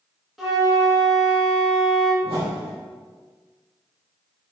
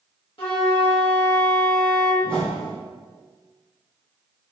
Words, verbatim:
(no speech)